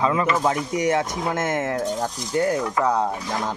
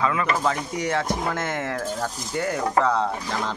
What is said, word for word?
ধারণা বাড়িতে আছি মানে রাত্রিতে ওটা জানার